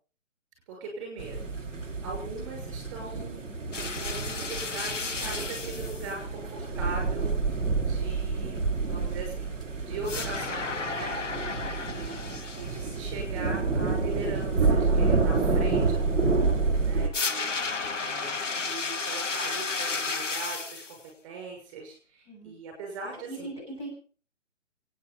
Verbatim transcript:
Porque, primeiro, algumas estão com dificuldade de sair daquele lugar confortável de, vamos dizer assim, de ocupação, de chegar à liderança, de ir na frente, né, de colocar suas competências, uhum. E apesar de assim... E tem, tem...